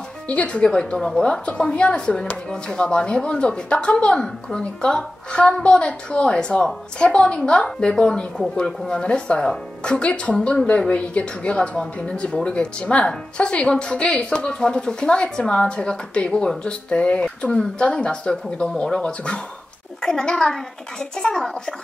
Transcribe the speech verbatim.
이게 두 개가 있더라고요. 조금 희한했어요. 왜냐면 이건 제가 많이 해본 적이 딱 한 번, 그러니까 한 번의 투어에서 세 번인가 네 번 이 곡을 공연을 했어요. 그게 전부인데 왜 이게 두 개가 저한테 있는지 모르겠지만, 사실 이건 두 개 있어도 저한테 좋긴 하겠지만 제가 그때 이 곡을 연주했을 때 좀 짜증이 났어요. 곡이 너무 어려가지고. 그 몇 년간은 다시 칠 생각은 없을 것 같아요.